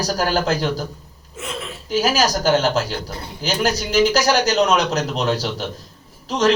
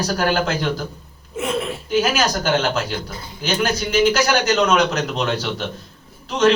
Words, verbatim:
असं करायला पाहिजे होतं, ते ह्याने असं करायला पाहिजे होतं. एकनाथ शिंदेनी कशाला ते लोणावळ्यापर्यंत बोलायचं होतं? तू घरी